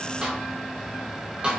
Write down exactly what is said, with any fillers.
(no speech)